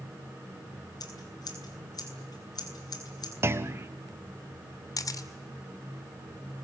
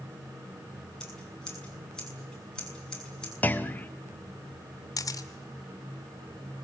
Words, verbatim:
(no speech)